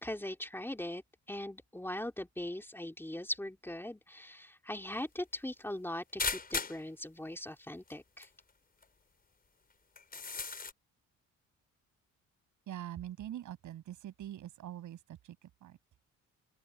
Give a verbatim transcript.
because I tried it, and while the base ideas were good, I had to tweak a lot to keep the brand's voice authentic. Yeah, maintaining authenticity is always the tricky part.